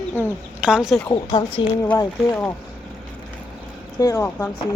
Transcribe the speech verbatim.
อืมค้างใส่ขุทั้งซีนี่ไว้เทออกเทออกทั้งซี